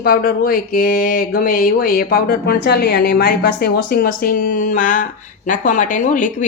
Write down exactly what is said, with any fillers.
powder હોય કે ગમે એ હોય એ પાવડર પણ ચાલે અને મારી પાસે વોશિંગ મશીનમાં નાખવા માટેનું લિક્વિડ